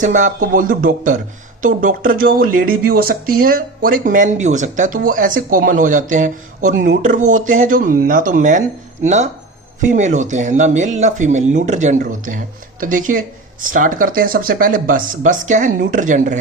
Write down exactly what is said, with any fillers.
जैसे मैं आपको बोल दूं डॉक्टर, तो डॉक्टर जो है वो लेडी भी हो सकती है और एक मैन भी हो सकता है, तो वो ऐसे कॉमन हो जाते हैं। और न्यूट्रल वो होते हैं जो ना तो मैन ना फीमेल होते हैं, ना मेल ना फीमेल, न्यूट्रल जेंडर होते हैं। तो देखिए स्टार्ट करते हैं। सबसे पहले बस, बस क्या है? न्यूट्रल जेंडर है।